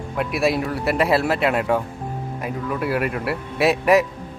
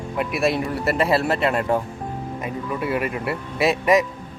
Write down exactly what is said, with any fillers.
പറ്റിയത് അതിൻ്റെ ഉള്ളിൽ തന്നെ ഹെൽമെറ്റാണ് കേട്ടോ, അതിൻ്റെ ഉള്ളിലോട്ട് കയറിയിട്ടുണ്ട്. Day day